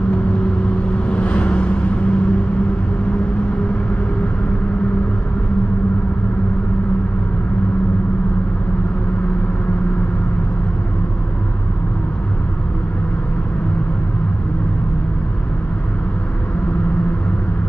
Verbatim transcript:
(no speech)